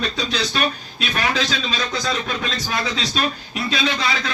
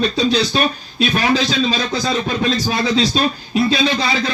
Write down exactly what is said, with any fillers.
వ్యక్తం చేస్తూ ఈ ఫౌండేషన్ మరొకసారి ఉపరిపల్లికి స్వాగతిస్తూ ఇంకెన్నో కార్యక్రమాలు